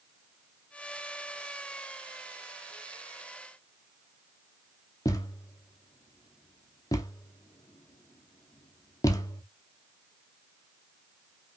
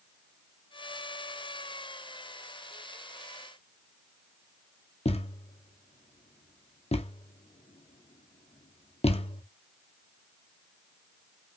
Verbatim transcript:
(no speech)